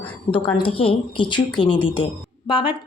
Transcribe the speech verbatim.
দোকান থেকে কিছু কিনে দিতে। বাবা